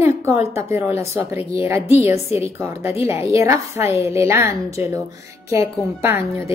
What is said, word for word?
Accolta però la sua preghiera, Dio si ricorda di lei e Raffaele, l'angelo che è compagno